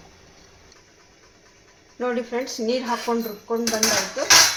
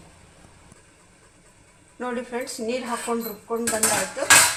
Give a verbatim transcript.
ನೋಡಿ ಫ್ರೆಂಡ್ಸ್, ನೀರು ಹಾಕ್ಕೊಂಡು ರುಬ್ಕೊಂಡು ಬಂದಾಯಿತು.